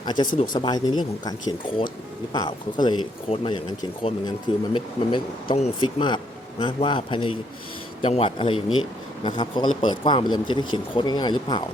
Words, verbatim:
อาจจะสะดวกสบายในเรื่องของการเขียนโค้ดหรือเปล่าเขาก็เลยโค้ดมาอย่างนั้นเขียนโค้ดเหมือนกันคือมันไม่มันไม่ต้องฟิกมากนะว่าภายในจังหวัดอะไรอย่างนี้นะครับเขาก็เลยเปิดกว้างไปเลยมันจะได้เขียนโค้ดง่ายๆหรือเปล่า